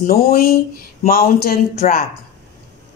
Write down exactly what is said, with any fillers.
snowy mountain track.